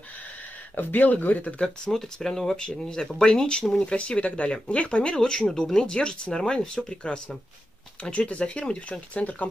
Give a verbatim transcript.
в белых, говорит, это как-то смотрится прям, ну, вообще, ну, не знаю, по-больничному, некрасиво и так далее. Я их померила, очень удобные, держатся нормально, все прекрасно. А что это за фирма, девчонки? Центр компании.